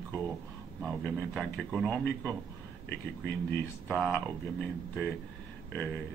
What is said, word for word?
ma ovviamente anche economico, e che quindi sta ovviamente eh,